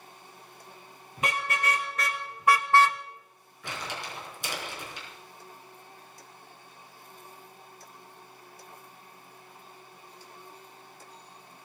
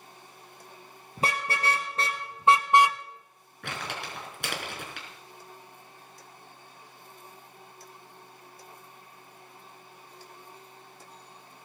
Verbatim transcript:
(no speech)